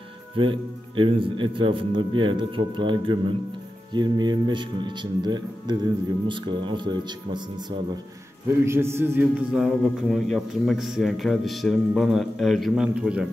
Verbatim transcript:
ve evinizin etrafında bir yerde toprağa gömün. yirmi yirmi beş gün içinde dediğiniz gibi muskaların ortaya çıkmasını sağlar. Ve ücretsiz yıldız hava bakımı yaptırmak isteyen kardeşlerim bana Ercüment Hocam